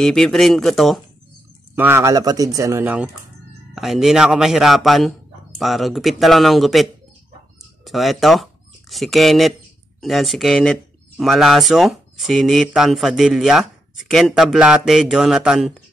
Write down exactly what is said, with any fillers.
Ipiprint ko to, mga kalapatid, sa ano nang uh, hindi na ako mahirapan para gupit na lang ng gupit. So ito, si Kenneth, yan si Kenneth Malaso, si Nathan Fadilla, si Ken Tablate, Jonathan